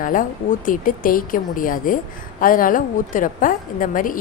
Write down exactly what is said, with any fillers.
அதனால் ஊற்றிட்டு தேய்க்க முடியாது. அதனால் ஊற்றுறப்ப இந்த மாதிரி